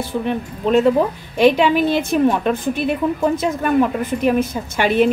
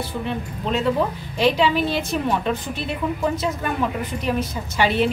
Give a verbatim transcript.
বলে দেবো। এইটা আমি নিয়েছি মটরশুঁটি, দেখুন পঞ্চাশ গ্রাম মটরশুঁটি আমি ছাড়িয়ে